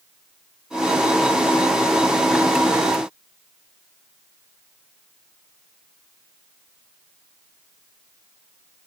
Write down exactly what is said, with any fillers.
(no speech)